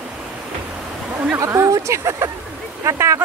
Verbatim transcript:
Ako, katakot.